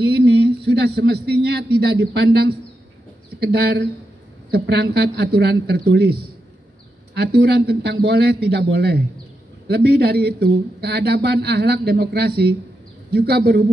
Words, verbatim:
Ini sudah semestinya tidak dipandang sekedar seperangkat aturan tertulis. Aturan tentang boleh tidak boleh. Lebih dari itu, keadaban akhlak demokrasi juga berhubungan